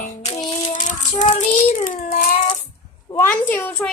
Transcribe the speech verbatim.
We actually left one, two, three.